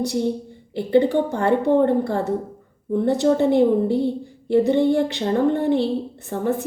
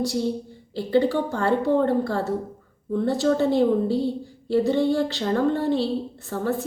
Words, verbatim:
నుంచి ఎక్కడికో పారిపోవడం కాదు, ఉన్న చోటనే ఉండి ఎదురయ్యే క్షణంలోని సమస్య